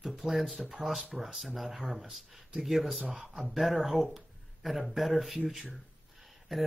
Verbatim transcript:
the plans to prosper us and not harm us, to give us a, a better hope and a better future.